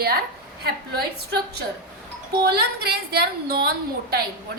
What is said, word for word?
They are haploid structure. Pollen grains, they are non-motile. What